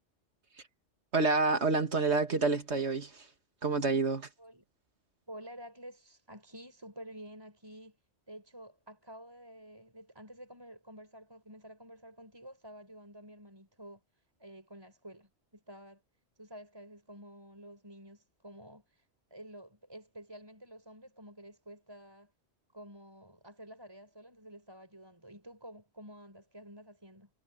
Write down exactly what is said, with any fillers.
Hola, hola Antonella, ¿qué tal estás hoy? ¿Cómo te ha ido? Hola, hola, Heracles, aquí súper bien, aquí. De hecho, acabo de, de- antes de comer- conversar con, comenzar a conversar contigo, estaba ayudando a mi hermanito eh, con la escuela. Estaba, tú sabes que a veces como los niños, como eh, lo- especialmente los hombres, como que les cuesta como hacer las tareas sola, entonces le estaba ayudando. ¿Y tú cómo, cómo andas? ¿Qué andas haciendo?